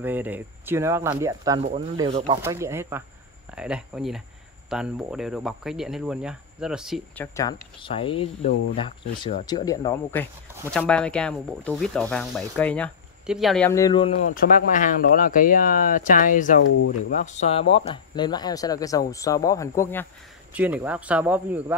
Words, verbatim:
về để chuyên bác làm điện, toàn bộ đều được bọc cách điện hết mà. Đấy, đây các nhìn này, toàn bộ đều được bọc cách điện hết luôn nhá, rất là xịn chắc chắn. Xoáy đồ đạc rồi sửa chữa điện đó ok. một trăm ba mươi k một bộ tô vít đỏ vàng bảy cây nhá. Tiếp theo thì em lên luôn cho bác mã hàng đó là cái uh, chai dầu để các bác xoa bóp này. Lên mã em sẽ là cái dầu xoa bóp Hàn Quốc nhá, chuyên để các bác xoa bóp, như các bác